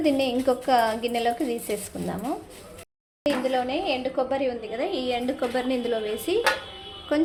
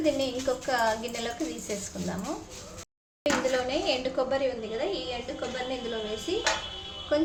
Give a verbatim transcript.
దీన్ని ఇంకొక గిన్నెలోకి తీసేసుకుందాము. ఇందులోనే ఎండు కొబ్బరి ఉంది కదా, ఈ ఎండు కొబ్బరిని ఇందులో వేసి